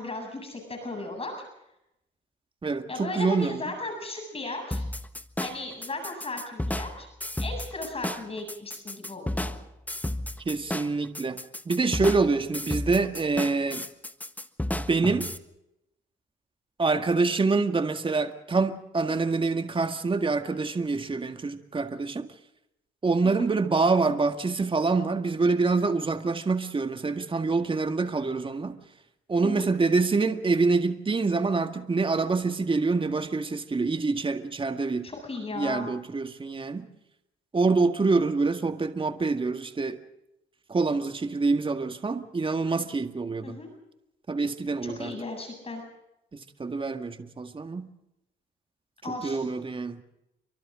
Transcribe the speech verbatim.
biraz yüksekte kalıyorlar. Evet, ya çok güzel olmuyor. Zaten küçük bir yer. Hani zaten sakin bir yer. Ekstra sakinliğe gitmişsin gibi oluyor. Kesinlikle. Bir de şöyle oluyor şimdi bizde ee, benim arkadaşımın da mesela tam anneannemin evinin karşısında bir arkadaşım yaşıyor, benim çocukluk arkadaşım. Onların böyle bağı var, bahçesi falan var. Biz böyle biraz da uzaklaşmak istiyoruz. Mesela biz tam yol kenarında kalıyoruz onunla. Onun mesela dedesinin evine gittiğin zaman artık ne araba sesi geliyor ne başka bir ses geliyor. İyice içer, içeride bir Çok iyi ya. yerde oturuyorsun yani. Orada oturuyoruz böyle sohbet muhabbet ediyoruz. İşte kolamızı, çekirdeğimizi alıyoruz falan. İnanılmaz keyifli oluyordu. Hı hı. Tabii eskiden oluyordu Çok iyi artık. gerçekten. Eski tadı vermiyor çok fazla ama çok güzel Olsun. oluyordu yani.